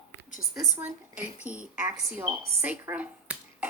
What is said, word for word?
which is this one, A P axial sacrum,